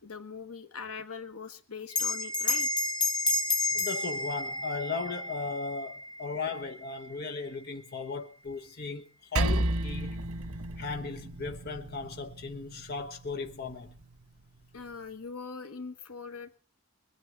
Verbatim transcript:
The movie Arrival was based on it, right? That's the one. I loved uh, Arrival. I'm really looking forward to seeing how he handles different concepts in short story format. Uh, you are in for it.